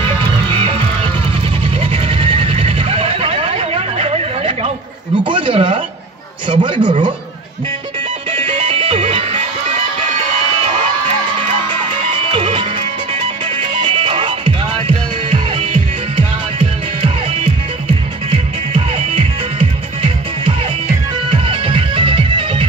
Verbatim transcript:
रुको जरा, सबर करो।